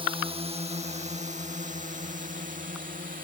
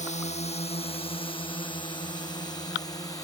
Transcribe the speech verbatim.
(no speech)